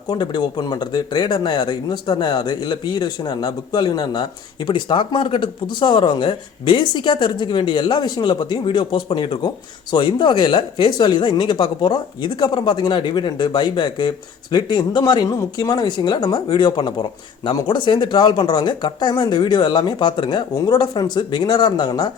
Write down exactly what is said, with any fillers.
Account எப்படி open பண்ணுறது, ட்ரேடர்னா யார், இன்வெஸ்டர்னா யார், இல்லை பி ரேஷியோனா என்ன, புக் வேல்யூனா என்ன, இப்படி ஸ்டாக் மார்க்கெட்டுக்கு புதுசாக வரவங்க பேசிக்காக தெரிஞ்சுக்க வேண்டிய எல்லா விஷயங்களை பற்றியும் வீடியோ போஸ்ட் பண்ணிகிட்டு இருக்கோம். ஸோ இந்த வகையில் ஃபேஸ் வேல்யூ தான் இன்றைக்கி பார்க்க போகிறோம். இதுக்கப்புறம் பார்த்தீங்கன்னா டிவிடெண்டு, பைபேக்கு, ஸ்பிளிட்டு, இந்த மாதிரி இன்னும் முக்கியமான விஷயங்களை நம்ம வீடியோ பண்ண போகிறோம். நம்ம கூட சேர்ந்து ட்ராவல் பண்ணுறவங்க கட்டாயமாக இந்த வீடியோ எல்லாமே பார்த்துருங்க. உங்களோட ஃப்ரெண்ட்ஸு பிகினராக இருந்தாங்கன்னா